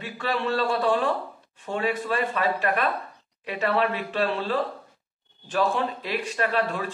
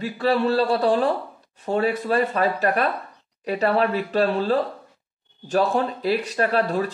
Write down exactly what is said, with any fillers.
বিক্রয় মূল্য কত হলো ফোর এক্স বাই ফাইভ টাকা, এটা আমার বিক্রয় মূল্য। যখন এক্স টাকা ধরছি